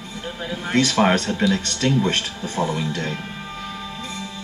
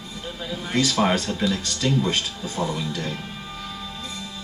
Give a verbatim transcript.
These fires had been extinguished the following day.